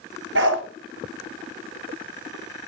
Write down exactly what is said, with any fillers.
(no speech)